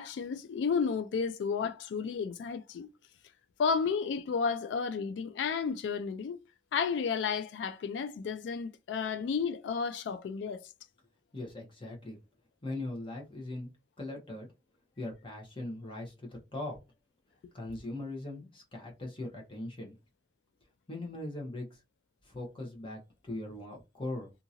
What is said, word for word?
actions, you notice what truly excites you. For me, it was a reading and journaling. I realized happiness doesn't uh, need a shopping list. Yes, exactly. When your life isn't cluttered, your passion rises to the top. Consumerism scatters your attention. Minimalism brings focus back to your wa- core.